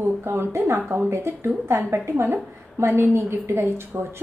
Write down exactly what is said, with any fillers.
Count, నా count అయితే two. దాన్ని బట్టి మనం మనీని గిఫ్ట్గా ఇచ్చుకోవచ్చు.